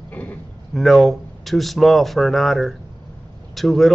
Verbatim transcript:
No, too small for an otter. Too little.